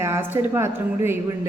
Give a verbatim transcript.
Last ഒരു പാത്രം കൂടി ഒഴിവുണ്ട്.